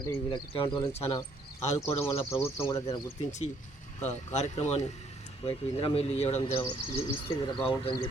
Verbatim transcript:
వీళ్ళకి ఇట్లాంటి వాళ్ళని చాలా ఆదుకోవడం వల్ల ప్రభుత్వం కూడా జర గుర్తించి ఒక కార్యక్రమాన్ని వైపు ఇందిరా మిల్లు ఇవ్వడం జర ఇస్తే జర బాగుంటుందని చెప్పి